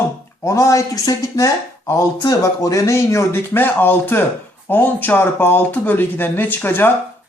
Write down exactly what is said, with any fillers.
ona ait yükseklik ne? altı. Bak oraya ne iniyor dikme? altı. on çarpı altı bölü iki'den ne çıkacak?